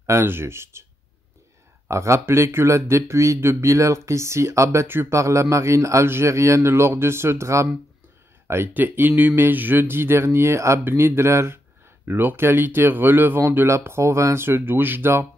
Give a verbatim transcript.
injuste. A rappeler que la dépouille de Bilal Qissi, abattue par la marine algérienne lors de ce drame, a été inhumée jeudi dernier à Bnidrar, localité relevant de la province d'Oujda,